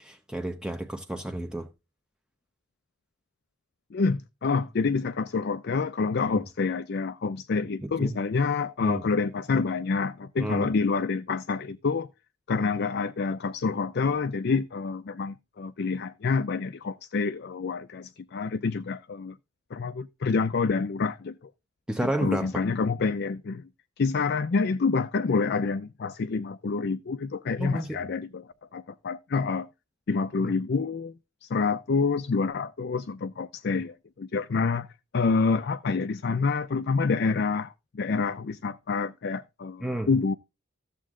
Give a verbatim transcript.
cari cari kos-kosan gitu. Hmm, oh, jadi bisa kapsul hotel, kalau nggak homestay aja. Homestay itu Betul. misalnya eh, kalau Denpasar banyak, tapi kalau Hmm. di luar Denpasar itu karena nggak ada kapsul hotel, jadi eh, memang eh, pilihannya banyak di homestay eh, warga sekitar itu juga eh, termasuk terjangkau dan murah gitu. Gitu. Kisaran berapa? Misalnya kamu pengen hmm, kisarannya itu bahkan mulai ada yang masih lima puluh ribu itu kayaknya Oh masih masih. ada di beberapa tempat. Eh, eh, lima puluh ribu, seratus, dua ratus untuk homestay ya gitu. Karena eh, apa ya di sana terutama daerah daerah wisata kayak eh, Hmm. Ubud